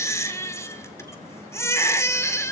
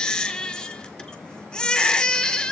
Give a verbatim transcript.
(no speech)